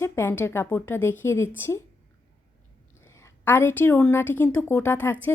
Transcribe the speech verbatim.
প্যান্টের কাপড়টা দেখিয়ে দিচ্ছি। আর এটির ওড়নাটি কিন্তু কোটা থাকছে,